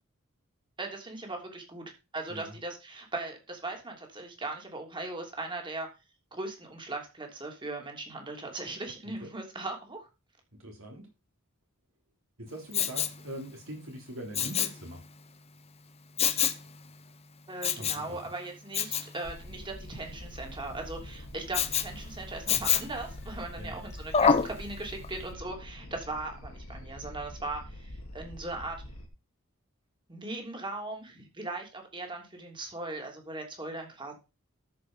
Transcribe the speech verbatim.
Äh, das finde ich aber auch wirklich gut. Also, dass die Mhm. das weil das weiß man tatsächlich gar nicht, aber Ohio ist einer der größten Umschlagsplätze für Menschenhandel tatsächlich in den Okay. USA auch. Interessant. Jetzt hast du gesagt, ähm, es geht für dich sogar in dein Lieblingszimmer. Äh, Am genau, Flughafen. aber jetzt nicht äh, nicht das Detention Center. Also, ich glaube, Detention Center ist noch mal anders, weil man dann ja auch in so 'ne Gefängniskabine geschickt wird und so. Das war aber nicht bei mir, sondern das war in so 'ner Art Nebenraum, vielleicht auch eher dann für den Zoll, also wo der Zoll dann qua